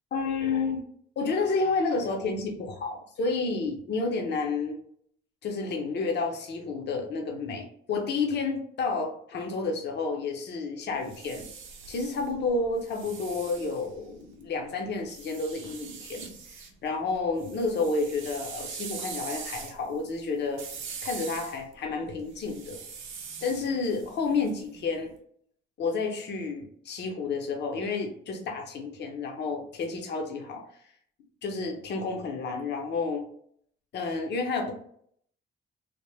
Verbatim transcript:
嗯，我觉得是因为那个时候天气不好，所以你有点难，就是领略到西湖的那个美。我第一天到杭州的时候也是下雨天，其实差不多差不多有两三天的时间都是阴雨天。然后那个时候我也觉得，呃，西湖看起来好像还好，我只是觉得看着它还还蛮平静的。但是后面几天我再去西湖的时候，因为就是大晴天，然后天气超级好，就是天空很蓝，然后嗯，因为它有